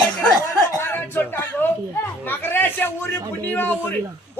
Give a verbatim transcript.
மகரேச ஊரு புண்ணியவா ஊரு